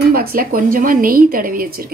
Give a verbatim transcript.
பாக்ஸ்ல கொஞ்சமா நெய் தடவி வச்சிருக்கேன்.